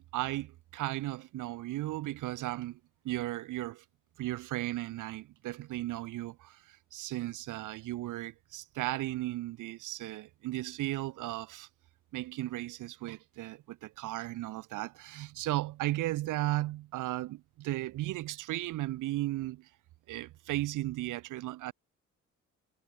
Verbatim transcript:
I kind of know you because I'm your your your friend, and I definitely know you since uh, you were studying in this uh, in this field of making races with the with the car and all of that. So I guess that uh, the being extreme and being uh, facing the adrenaline